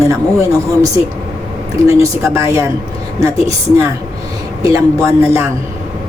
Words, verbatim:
na umuwi ng homesick. Tingnan nyo si kabayan, natiis niya ilang buwan na lang